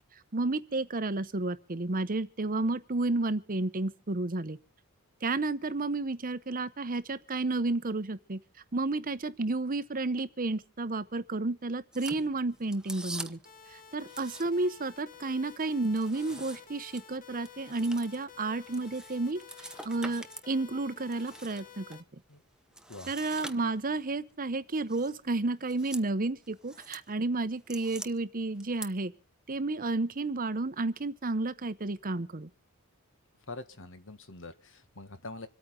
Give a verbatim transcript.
मग मी ते करायला सुरुवात केली. माझे तेव्हा मग टू इन वन पेंटिंग्स सुरू झाले. त्यानंतर मग मी विचार केला आता ह्याच्यात काय नवीन करू शकते. मग मी त्याच्यात यूव्ही फ्रेंडली पेंट्सचा वापर करून त्याला थ्री इन वन पेंटिंग बनवली. तर असं मी सतत काही ना काही नवीन गोष्टी शिकत राहते आणि माझ्या आर्टमध्ये ते मी इन्क्लूड करायला प्रयत्न करते. वाह! तर अ, माझं हेच आहे, की रोज काही ना काही मी नवीन शिकू आणि माझी क्रिएटिव्हिटी जी आहे, ते मी आणखीन वाढवून आणखीन चांगलं काहीतरी काम करू. फारच छान, एकदम सुंदर. मग आता मला